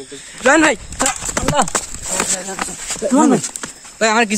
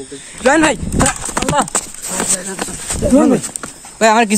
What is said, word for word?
Allah. ভাই আমার